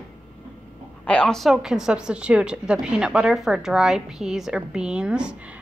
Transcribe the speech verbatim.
I also can substitute the peanut butter for dry peas or beans.